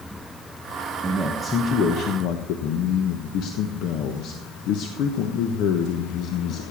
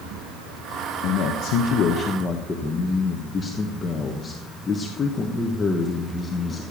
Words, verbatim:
An accentuation like the ringing of distant bells is frequently heard in his music.